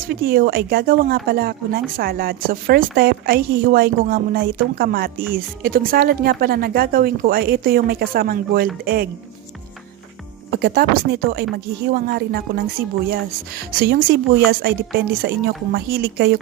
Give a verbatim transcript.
video ay gagawa nga pala ako ng salad. So first step ay hihiwain ko nga muna itong kamatis. Itong salad nga pala na gagawin ko ay ito yung may kasamang boiled egg. Pagkatapos nito ay maghihiwa nga rin ako ng sibuyas. So yung sibuyas ay depende sa inyo kung mahilig kayo